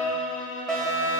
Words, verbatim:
(no speech)